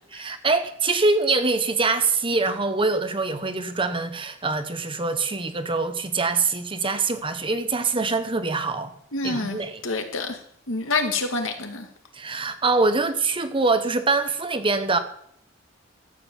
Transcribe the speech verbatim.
哎，其实你也可以去加西，然后我有的时候也会就是专门呃，就是说去一个州去加西，去加西滑雪，因为加西的山特别好，也很嗯，美。对的。嗯，那你去过哪个呢？啊、我就去过就是班夫那边的